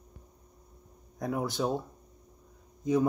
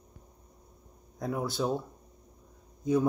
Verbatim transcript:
And also you